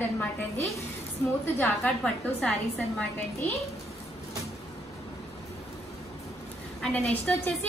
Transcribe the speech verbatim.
అన్నమాట అండి. Smooth jacquard పట్టు శారీస్ అన్నమాట అండి. అండ్ నెక్స్ట్ వచ్చేసి